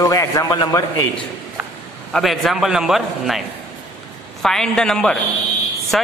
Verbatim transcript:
हो गया example number eight. अब example number nine, find the number